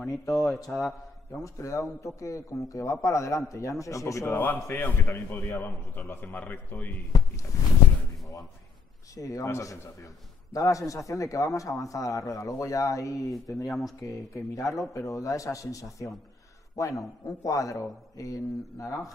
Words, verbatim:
bonito, echada, digamos que le da un toque como que va para adelante, ya no sé da si un poquito eso... de avance, aunque también podría, vamos, otras lo hacen más recto y, y también tiene el mismo avance. Sí, digamos, da esa sensación. Da la sensación de que va más avanzada la rueda, luego ya ahí tendríamos que, que mirarlo, pero da esa sensación. Bueno, un cuadro en naranja.